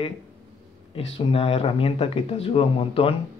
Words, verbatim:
Es una herramienta que te ayuda un montón